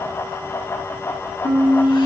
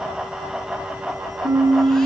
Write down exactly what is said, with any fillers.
(no speech)